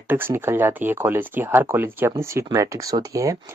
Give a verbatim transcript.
Matrix निकल जाती है कॉलेज की। हर कॉलेज की अपनी सीट मैट्रिक्स होती है।